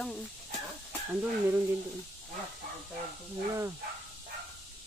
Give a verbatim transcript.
Andun, meron din doon. Wala.